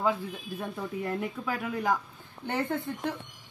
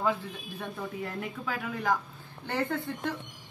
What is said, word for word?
flowers design తోటి neck pattern ఇలా laces with